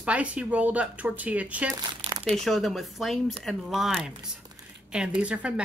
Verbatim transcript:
spicy rolled up tortilla chips. They show them with flames and limes. And these are from Mexico.